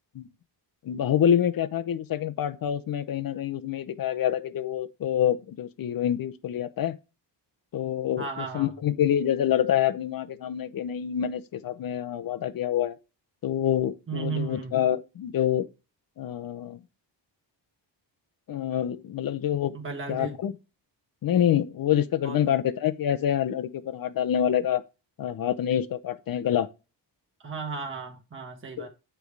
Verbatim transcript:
बाहुबली में क्या था कि जो सेकंड पार्ट था उसमें कहीं ना कहीं उसमें ये दिखाया गया था कि जब वो उसको जो उसकी हीरोइन थी उसको ले आता है, तो हाँ वो हाँ हाँ। सम्मान के लिए जैसे लड़ता है अपनी माँ के सामने कि नहीं मैंने इसके साथ में वादा किया हुआ है, तो हम्म वो हम्म जो वो हम्म था, जो अ, अ, मतलब जो वो क्या बलादेव। था, नहीं नहीं वो जिसका गर्दन कौन? काट देता है कि ऐसे लड़के पर हाथ डालने वाले का अ, हाथ नहीं उसका काटते हैं गला। हाँ हाँ हाँ हाँ, सही बात।